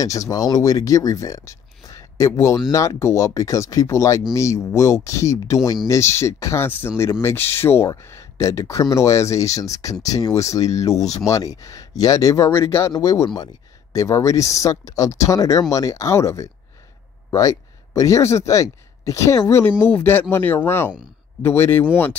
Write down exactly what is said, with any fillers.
It's my only way to get revenge. It will not go up because people like me will keep doing this shit constantly to make sure that the criminal ass Asians continuously lose money. Yeah, they've already gotten away with money. They've already sucked a ton of their money out of it, right? But here's the thing. They can't really move that money around the way they want